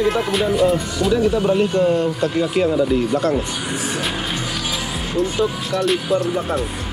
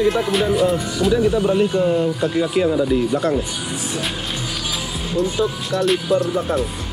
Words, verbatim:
Kita kemudian uh, kemudian kita beralih ke kaki-kaki yang ada di belakang. Untuk kaliper belakang.